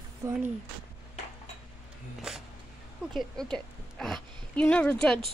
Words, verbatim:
funny. Okay, okay. Ah, you never judge.